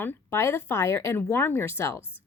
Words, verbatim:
by the fire and warm yourselves.